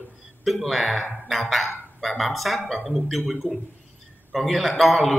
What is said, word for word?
tức là đào tạo và bám sát vào cái mục tiêu cuối cùng. Có nghĩa là đo lường